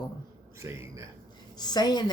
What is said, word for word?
saying that. Saying that.